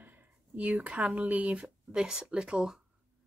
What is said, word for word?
you can leave this little